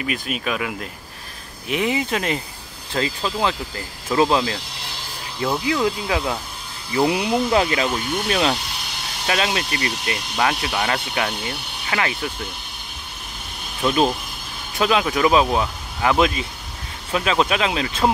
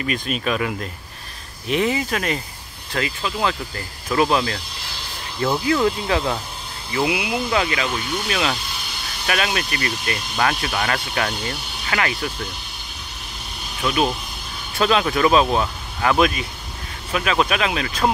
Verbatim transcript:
집이 있으니까 그러는데 예전에 저희 초등학교 때 졸업하면 여기 어딘가가 용문각이라고 유명한 짜장면집이 그때 많지도 않았을 거 아니에요. 하나 있었어요. 저도 초등학교 졸업하고 아버지 손잡고 짜장면을 처음